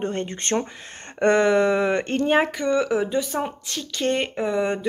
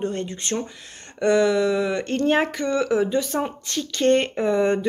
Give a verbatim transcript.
de réduction. Euh, il n'y a que euh, deux cents tickets euh, de